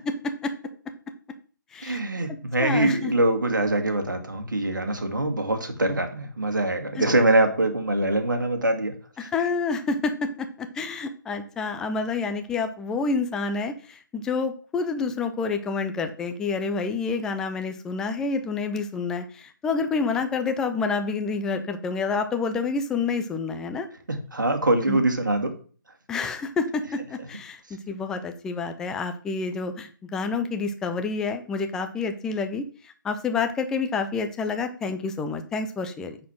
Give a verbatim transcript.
मैं अच्छा। ही लोगों को जा-जा के बताता हूँ कि ये गाना सुनो, बहुत सुंदर गाना है, मज़ा आएगा। अच्छा। जैसे मैंने आपको एक मलयालम गाना बता दिया। हाँ। अच्छा अ, मतलब यानी कि आप वो इंसान हैं जो खुद दूसरों को रिकमेंड करते हैं कि अरे भाई ये गाना मैंने सुना है, ये तूने भी सुनना है। तो अगर कोई मना कर दे तो आप मना भी नहीं कर करते होंगे, आप तो बोलते होंगे कि सुनना ही सुनना है, है ना? हाँ, खोल के हुँ। खुद ही सुना दो। जी, बहुत अच्छी बात है। आपकी ये जो गानों की डिस्कवरी है, मुझे काफ़ी अच्छी लगी। आपसे बात करके भी काफ़ी अच्छा लगा। Thank you so much. Thanks for sharing.